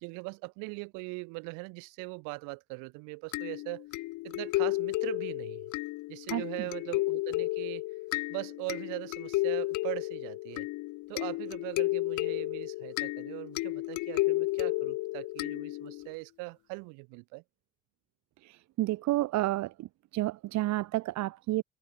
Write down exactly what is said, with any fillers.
जिनके पास अपने लिए कोई मतलब है ना जिससे वो बात-वात कर रहे हो, तो मेरे पास कोई ऐसा इतना ख़ास मित्र भी नहीं है, जिससे जो है अच्छा। मतलब होता नहीं कि बस और भी ज़्यादा समस्या बढ़-सी जाती है। तो आप ही कृपया करके मुझे मेरी सहायता करें और मुझे बताएँ कि आखिर मैं क्या करूँ ताकि ये जो मेरी समस्या है इसका हल मुझे मिल पाए? देखो अ, जो जहाँ तक आपकी